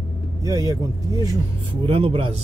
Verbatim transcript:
E aí, Agontijo, furando o Brasil.